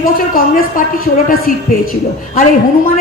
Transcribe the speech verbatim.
বছর কংগ্রেস পার্টি ষোলোটা সিট পেয়েছিল, আর এই হনুমানের